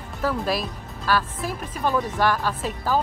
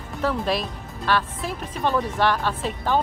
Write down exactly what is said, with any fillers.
também a sempre se valorizar, aceitar o